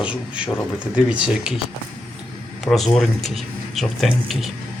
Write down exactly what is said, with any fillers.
Що робити? Дивіться, який прозоренький, жовтенький.